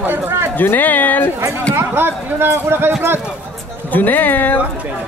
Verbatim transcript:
Junel! Brad, yun na ako na kayo, Brad! Junel!